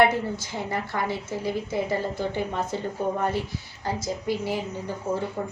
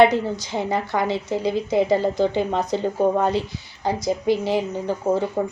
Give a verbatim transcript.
వాటి నుంచి అయినా కానీ తెలివితేటలతోటే మసులుకోవాలి అని చెప్పి నేను నిన్ను కోరుకుంటున్నాను.